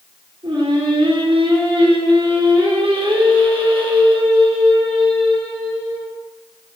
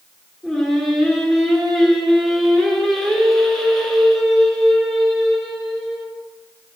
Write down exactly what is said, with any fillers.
(no speech)